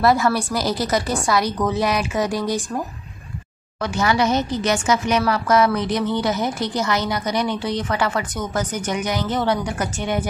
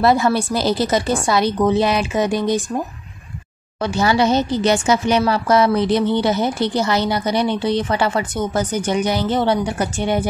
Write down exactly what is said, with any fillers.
बाद हम इसमें एक एक करके सारी गोलियां ऐड कर देंगे इसमें। और ध्यान रहे कि गैस का फ्लेम आपका मीडियम ही रहे, ठीक है, हाई ना करें, नहीं तो ये फटाफट से ऊपर से जल जाएंगे और अंदर कच्चे रह जाएंगे।